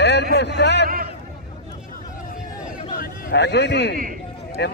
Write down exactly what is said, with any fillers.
البستان عجيني